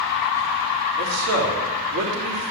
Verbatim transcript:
If so, what do you